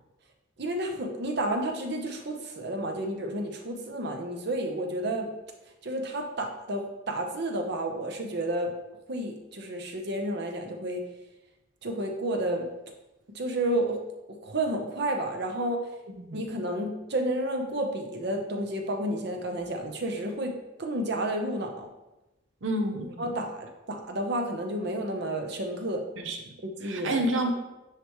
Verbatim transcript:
因为它很，你打完它直接就出词了嘛，就你比如说你出字嘛，你所以我觉得就是它打的打字的话，我是觉得会就是时间上来讲就会就会过得就是会很快吧，然后你可能真真正正过笔的东西，包括你现在刚才讲的，确实会更加的入脑，然后嗯，打打的话可能就没有那么深刻确实。的记忆了。哎，你知道